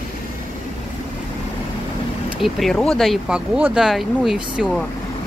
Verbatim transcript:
И природа, и погода, ну и все.